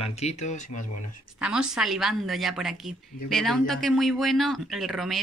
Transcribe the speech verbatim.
blanquitos y más buenos. Estamos salivando ya por aquí. Le da un ya... toque muy bueno el romero.